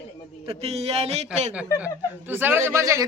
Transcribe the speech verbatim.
तर ती आली ते तू सगळ्याच मजा घेत